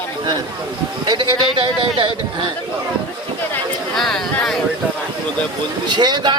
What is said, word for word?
সে